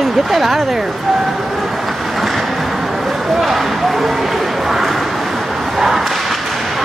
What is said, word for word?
Get that out of there.